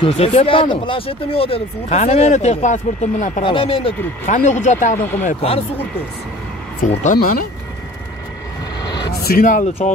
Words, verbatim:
Ko'rsatyapman. Planshetim yo'q dedim. Qani meni tex pasportim bilan prava. Qani menda turibdi. Qanday hujjat taqdim qilmayapman? Qani sug'urtangiz? Sug'urtam mani? Signalni